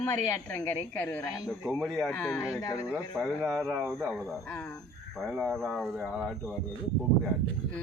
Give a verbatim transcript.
குமரியாற்றங்கரை கருவறை. இந்த குமரியாற்றங்கரை கருவறை பதினாறாவது அவதாரம். பதினாறாவது ஆளாட்டு வர்றது குமரியாற்றங்கரை.